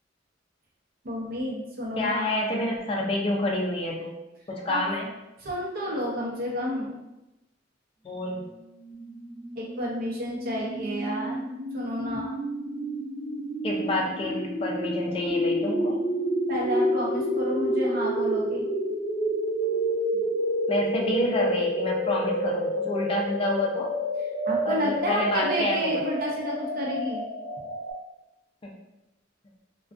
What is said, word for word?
क्या है ऐसे मेरे सर पे क्यों खड़ी हुई है तू? कुछ काम है? बोल। किस बात की परमिशन चाहिए भाई तुमको? मेरे से डील कर रही है कि मैं प्रॉमिस करूंगी, कुछ उल्टा सीधा हुआ तो? पहले पहले बात पे ऐसे करो।